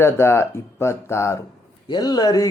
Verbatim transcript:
ಇಪ್ಪತ್ತಾರು ಎಲ್ಲರಿಗೂ